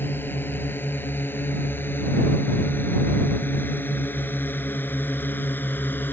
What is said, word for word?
(no speech)